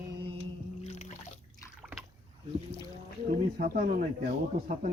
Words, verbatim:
তুমি ছাতা না নাই কে? ও তো ছাতা